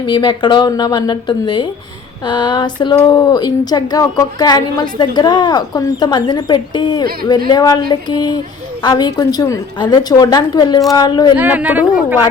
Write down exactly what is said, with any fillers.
మేము ఎక్కడో ఉన్నాం అన్నట్టుంది. అసలు ఇంచగ్గా ఒక్కొక్క యానిమల్స్ దగ్గర కొంతమందిని పెట్టి వెళ్ళే వాళ్ళకి అవి కొంచెం అదే చూడడానికి వెళ్ళే వాళ్ళు వెళ్ళినప్పుడు